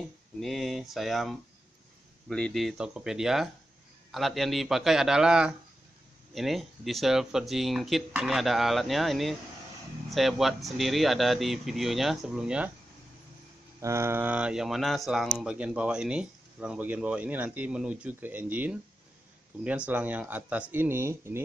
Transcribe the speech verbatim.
Ini saya beli di Tokopedia. Alat yang dipakai adalah ini diesel virgin kit. Ini ada alatnya. Ini saya buat sendiri, ada di videonya sebelumnya. Uh, yang mana selang bagian bawah ini, selang bagian bawah ini nanti menuju ke engine. Kemudian selang yang atas ini, ini